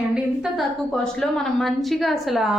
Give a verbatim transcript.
అండి ఇంత తక్కువ కాస్ట్లో మనం మంచిగా అసలు